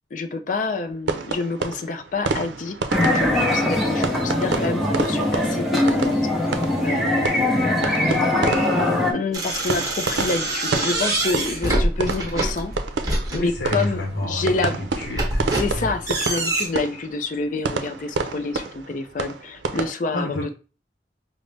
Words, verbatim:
Je peux pas, hem, je me considère pas addict, je considère quand même que je suis assez dépendante. Mmh, parce qu'on a trop pris l'habitude. Je pense que je je peux vivre sans, mais C'est comme vraiment j'ai la l'habitude. c'est ça, c'est une habitude, l'habitude de se lever, regarder, scroller sur ton téléphone le soir Mmh avant de mh.